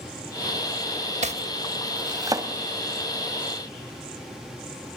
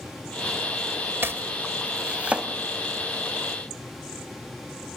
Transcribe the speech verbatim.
(no speech)